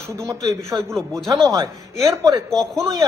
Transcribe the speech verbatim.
শুধুমাত্র এই বিষয়গুলো বোঝানো হয়, এরপরে কখনোই